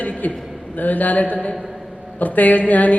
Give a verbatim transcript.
ലാലേട്ടൻ്റെ പ്രത്യേകം ഞാൻ